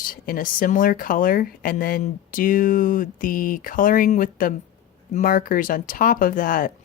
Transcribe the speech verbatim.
in a similar color and then do the coloring with the markers on top of that